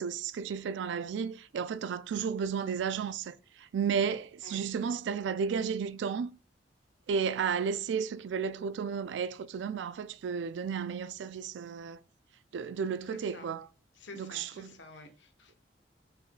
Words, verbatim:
c'est aussi ce que tu fais dans la vie. Et en fait, tu auras toujours besoin des agences. Mais Oui. justement, si tu arrives à dégager du temps et à laisser ceux qui veulent être autonomes à être autonomes, bah, en fait, tu peux donner un meilleur service euh, de, de l'autre C'est côté, ça. quoi. C'est Donc, ça, je c'est trouve. ça, ouais.